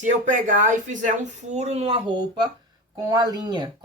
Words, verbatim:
Se eu pegar e fizer um furo numa roupa com a linha,